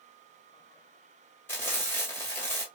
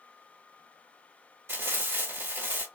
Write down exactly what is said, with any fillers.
(no speech)